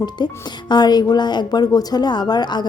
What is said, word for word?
মুহূর্তে। আর এগুলা একবার গোছালে আবার আগা